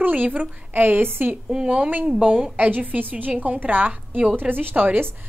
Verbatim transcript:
O livro é esse Um Homem Bom é Difícil de Encontrar e Outras Histórias,